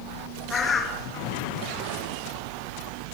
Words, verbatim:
(no speech)